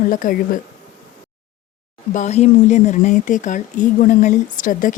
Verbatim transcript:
ഉള്ള കഴിവ്. ബാഹ്യമൂല്യനിർണ്ണയത്തേക്കാൾ ഈ ഗുണങ്ങളിൽ ശ്രദ്ധ